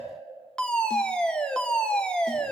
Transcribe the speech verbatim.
(no speech)